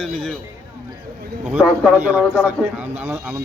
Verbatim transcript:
নিজে